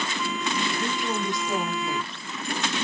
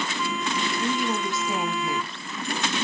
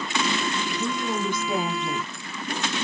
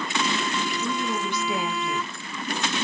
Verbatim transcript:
Do you understand me?